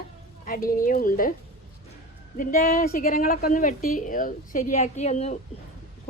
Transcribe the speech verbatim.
അടീനിയും ഉണ്ട്. ഇതിൻ്റെ ശിഖരങ്ങളൊക്കെ ഒന്ന് വെട്ടി ശരിയാക്കി ഒന്ന്